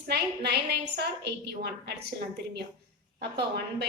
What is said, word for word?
nine, nine nines are eighty-one. அடிச்சிடலாம் திரும்பியும். அப்போ one by